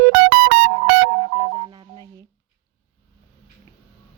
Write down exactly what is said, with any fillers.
पण आपला जाणार नाही.